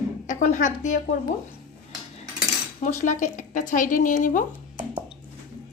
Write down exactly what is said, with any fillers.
এখন হাত দিয়ে করব। মশলাকে একটা সাইডে নিয়ে নিব।